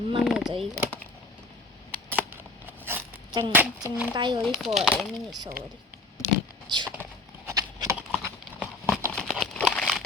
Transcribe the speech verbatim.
掹嘅就呢個，剩剩低嗰啲貨嚟嘅 mini 數嗰啲。